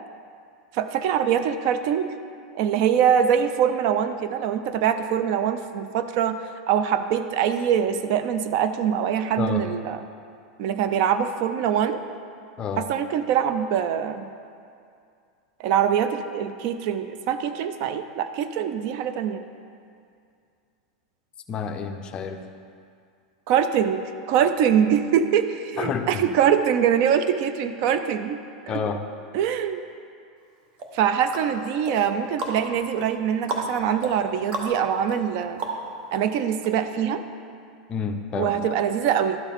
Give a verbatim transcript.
ف فاكر عربيات الكارتينج اللي هي زي الفورمولا واحد كده، لو أنت تابعت فورمولا واحد في فترة أو حبيت أي سباق من سباقاتهم أو أي حد من اه ال من اللي كانوا بيلعبوا في فورمولا واحد، اه حاسة ممكن تلعب آه، العربيات الكيترينج. اسمها كيترينج؟ اسمها ايه؟ لا، كيترينج دي حاجة تانية. اسمها ايه؟ مش عارف. كارتينج كارتينج كارتن. كارتينج، انا ليه قلت كيترينج؟ كارتينج. اه فحاسه ان دي ممكن تلاقي نادي قريب منك مثلا عنده العربيات دي او عامل اماكن للسباق فيها، امم فاهم. وهتبقى لذيذه قوي.